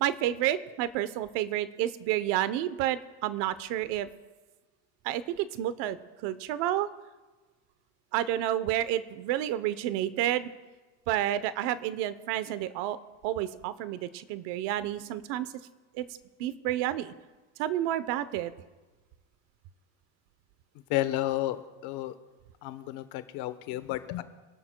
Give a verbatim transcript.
My favorite, my personal favorite is biryani, but I'm not sure if I think it's multicultural. I don't know where it really originated, but I have Indian friends and they all always offer me the chicken biryani. Sometimes it's it's beef biryani. Tell me more about it. Well, uh, uh, I'm gonna cut you out here, but